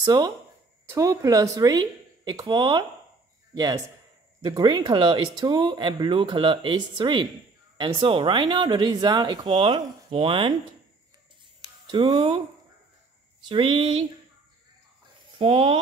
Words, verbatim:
So two plus three equal, yes, the green color is two and blue color is three. And so right now the result equal one, two, three, four,